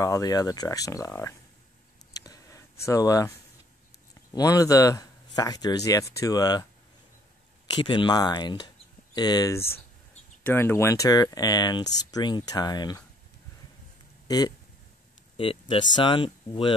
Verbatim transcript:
all the other directions are. So uh, one of the factors you have to uh, keep in mind is during the winter and springtime, it it the sun will